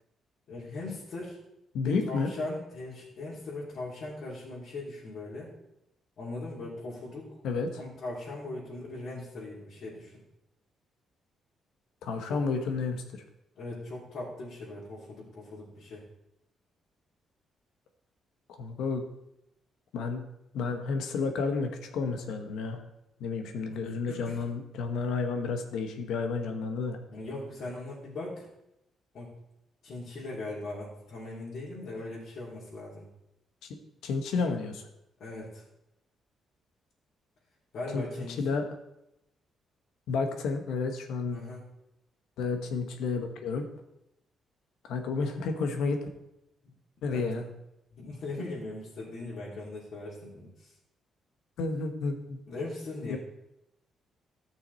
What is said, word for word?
Böyle hamster ve Büyük mü? tavşan, hem- hamster ve tavşan karışımı bir şey düşün böyle. Anladın mı? Böyle pofuduk Evet. ama tavşan boyutunda bir hamster gibi bir şey düşün. Tavşan boyutunda hamster. Evet, çok tatlı bir şey, böyle pofuduk pofuduk bir şey. Kanka ben ben hamster bakardım da küçük olması lazım ya. Ne bileyim şimdi gözümde canlan, canlanan hayvan biraz değişik bir hayvan canlandı da. Yok, sen ona bir bak. O Çinçile galiba. Tam emin değilim de öyle bir şey olması lazım. Çin, çinçila mı diyorsun? Evet. Galiba Çin, çinçila baktım evet şu an da çinçilaya bakıyorum. Kanka bu benim pek hoşuma gitmedi ya. Ne bileyim, hamster deyince belki onu da seversin. Hamster diye.